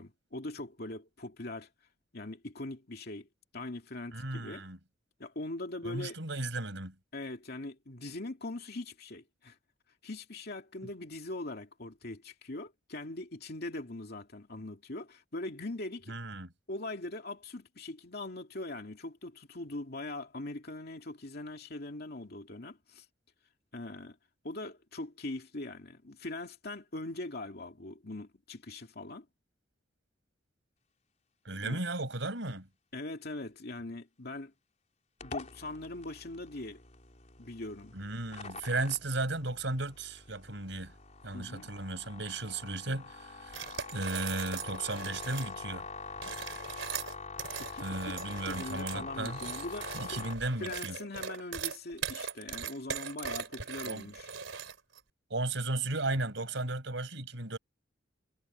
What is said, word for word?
O da çok böyle popüler, yani ikonik bir şey. Aynı Friends gibi. Hmm. Ya onda da böyle, Duymuştum da izlemedim. evet, yani dizinin konusu hiçbir şey. Hiçbir şey hakkında bir dizi olarak ortaya çıkıyor. Kendi içinde de bunu zaten anlatıyor. Böyle gündelik Hmm. olayları absürt bir şekilde anlatıyor yani. Çok da tutuldu. Bayağı Amerika'nın en çok izlenen şeylerinden oldu o dönem. Ee, O da çok keyifli yani. Friends'ten önce galiba bu bunun çıkışı falan. Öyle mi ya? O kadar mı? Evet, evet, yani ben doksanların başında diye biliyorum. Hmm. Friends de zaten doksan dört yapım diye. Hı Yanlış hı. hatırlamıyorsam beş yıl süreçte ee, doksan beşte mi bitiyor? iki- Ee, bilmiyorum tam iki binde olarak falan da. bitiyor. Bu da işte iki binden mi bitiyor? Friends'in hemen öncesi işte. Yani o zaman bayağı popüler olmuş. on sezon sürüyor aynen. doksan dörtte başlıyor, iki bin dört